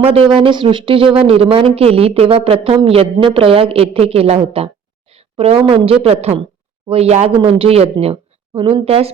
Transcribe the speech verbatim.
ब्रह्मदेवाने सृष्टी जेव्हा निर्माण केली तेव्हा प्रथम यज्ञ प्रयाग येथे केला होता. प्र म्हणजे प्रथम व याग म्हणजे यज्ञ, म्हणून त्यास